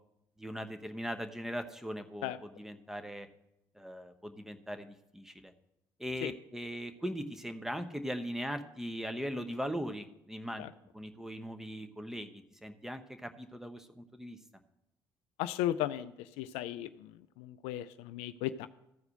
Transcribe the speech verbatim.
di una determinata generazione può può Certo. diventare uhm, può diventare difficile. E Sì. e quindi ti sembra anche di allinearti a livello di valori, immagino, Certo. con i tuoi nuovi colleghi, ti senti anche capito da questo punto di vista? Assolutamente sì, sai, mhmm, comunque sono miei coeta